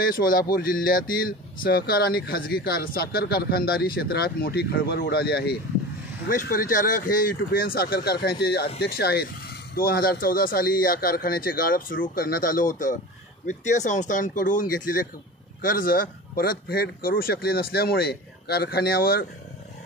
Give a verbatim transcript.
सोलापूर जिल्ह्यातील सहकार आणि खाजगी कार साखर कारखानदारी क्षेत्रात मोठी खळबळ उडाली आहे। उमेश परिचारक हे युटोपियन साखर कारखान्याचे अध्यक्ष आहेत। दोन हजार चौदा साली या कारखान्याचे गाळप सुरू करण्यात आलं होतं। वित्तीय संस्थांकडून घेतलेले कर्ज परतफेड करू शकले नसल्यामुळे कारखान्यावर